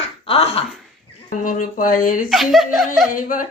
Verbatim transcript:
আহা আমার পায়ের ছিল এইবার